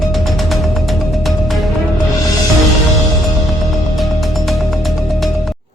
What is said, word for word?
(no speech)